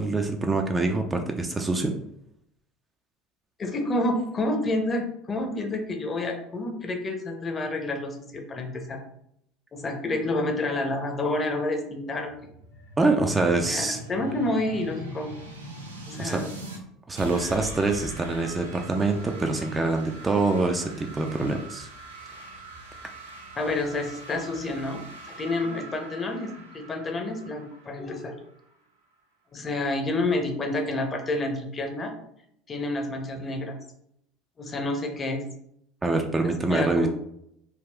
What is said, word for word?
¿Cuál es el problema que me dijo? Aparte que está sucio. Es que cómo cómo piensa cómo piensa que yo voy a cómo cree que el Sastre va a arreglar lo sucio para empezar. O sea, ¿cree que lo va a meter a la lavadora, lo va a despintar o qué? Bueno, o sea, O sea, es. se me hace muy ilógico. O O sea, sea, o sea, los sastres están en ese departamento, pero se encargan de todo ese tipo de problemas. a ver, o sea, si está sucio, ¿no? O sea, tiene el pantalón es el pantalón es blanco, para empezar. O sea, y yo no me di cuenta que en la parte de la entrepierna tiene unas manchas negras. O sea, no sé qué es. A ver, Es permíteme algo revi-